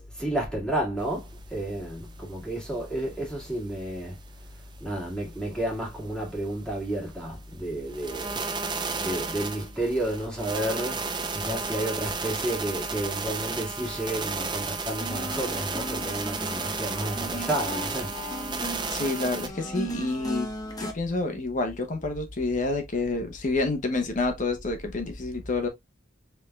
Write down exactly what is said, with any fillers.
sí las tendrán, ¿no? Eh, como que eso, eso sí me, nada, me, me queda más como una pregunta abierta de, de, de, del misterio de no saber quizás si hay otra especie que, que eventualmente sí llegue como a contactarnos a nosotros, ¿no? Porque hay una tecnología más desarrollada, no sé. Sí, la verdad es que sí, y yo pienso igual, yo comparto tu idea de que, si bien te mencionaba todo esto de que es bien difícil y todo lo